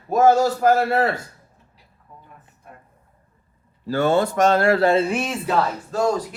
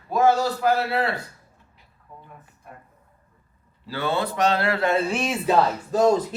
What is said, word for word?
What are those spinal nerves? No, spinal nerves are these guys. Those